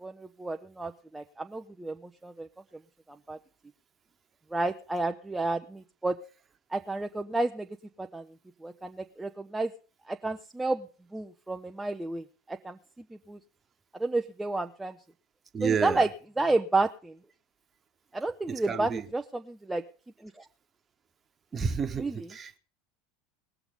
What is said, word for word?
vulnerable. I don't know how to like. I'm not good with emotions. When it comes to emotions, I'm bad with it. Right? I agree. I admit, but I can recognize negative patterns in people. I can nec- recognize. I can smell bull from a mile away. I can see people's. I don't know if you get what I'm trying to say. So is that Yeah, like is that a bad thing? I don't think it it's a can bad thing. It's be. just something to like keep you really.